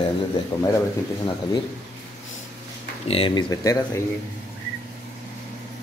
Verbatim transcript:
Darles de comer a ver si empiezan a salir. Eh, mis veteras ahí